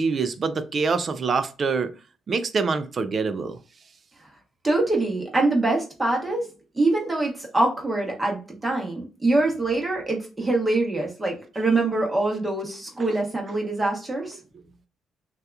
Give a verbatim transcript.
serious, but the chaos of laughter makes them unforgettable. Totally. And the best part is, even though it's awkward at the time, years later, it's hilarious. Like, remember all those school assembly disasters?